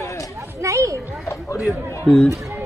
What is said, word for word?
नहीं